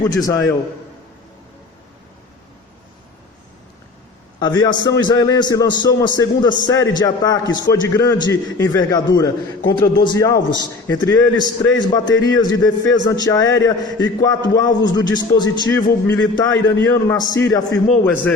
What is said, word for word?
de Israel. A aviação israelense lançou uma segunda série de ataques, foi de grande envergadura, contra doze alvos, entre eles três baterias de defesa antiaérea e quatro alvos do dispositivo militar iraniano na Síria, afirmou o exército.